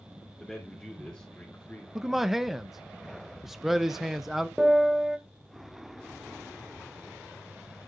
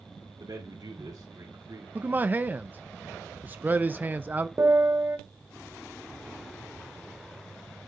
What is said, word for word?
The men who do this drink freely. Look at my hands. He spread his hands out.